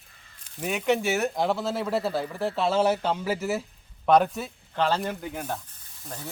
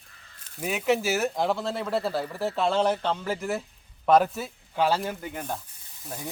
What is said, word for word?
നീക്കം ചെയ്ത് അതോടൊപ്പം തന്നെ ഇവിടെ കണ്ട ഇവിടുത്തെ കളകളെ കംപ്ലീറ്റ് ചെയ്ത് പറിച്ച് കളഞ്ഞോണ്ടിരിക്കണ്ട